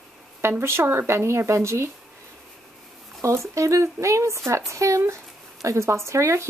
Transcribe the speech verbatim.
Ben for short, or Benny, or Benji. We'll say the names. That's him, like his boss terrier.